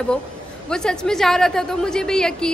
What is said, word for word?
वो वो सच में जा रहा था तो मुझे भी यकीन